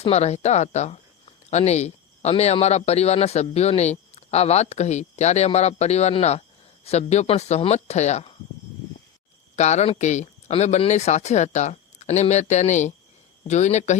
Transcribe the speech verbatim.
માં રહેતા હતા અને અમે અમારા પરિવારના સભ્યોને આ વાત કહી ત્યારે અમારા પરિવારના સભ્યો પણ સહમત થયા, કારણ કે અમે બંને સાથે હતા અને મેં તેને જોઈને કહ્યું